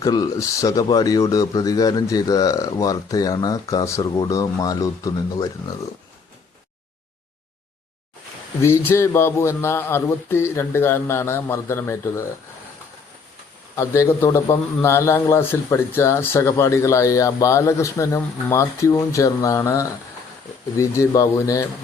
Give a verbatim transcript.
സഹപാഠിയോട് പ്രതികാരം ചെയ്ത വാർത്തയാണ് കാസർഗോഡ് മാലൂത്തു നിന്ന് വരുന്നത്. വിജയ് ബാബു എന്ന അറുപത്തി രണ്ടുകാരനാണ് മർദ്ദനമേറ്റത്. അദ്ദേഹത്തോടൊപ്പം നാലാം ക്ലാസ്സിൽ പഠിച്ച സഹപാഠികളായ ബാലകൃഷ്ണനും മാത്യുവും ചേർന്നാണ് വിജയ് ബാബുവിനെ